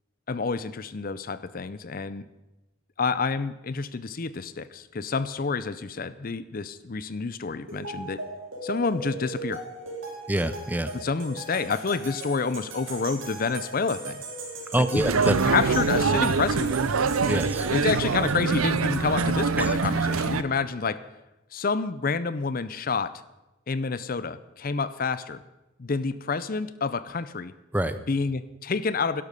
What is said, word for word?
I'm always interested in those type of things, and I I am interested to see if this sticks, 'cause some stories, as you said, the this recent news story you've mentioned, that some of 'em just disappear Yeah, yeah. and some of 'em stay. I feel like this story almost overrode the Venezuela thing. Oh, Like, yeah, even though it definitely. captured a sitting president, it's Yes. actually kinda crazy it didn't even come up to this point in the conversation. You can imagine, like, some random woman shot in Minnesota came up faster than the president of a country Right. being taken out of it